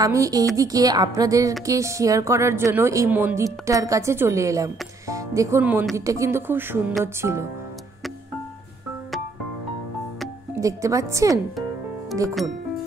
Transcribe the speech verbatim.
আমি এই দিকে আপনাদেরকে শেয়ার করার জন্য এই মন্দিরটার কাছে চলে এলাম। দেখুন মন্দিরটা কিন্তু খুব সুন্দর ছিল, দেখতে পাচ্ছেন? দেখুন